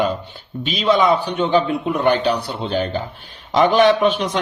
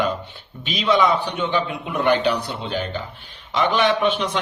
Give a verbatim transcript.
B वाला option जो होगा बिल्कुल राइट आंसर हो जाएगा। अगला है प्रश्न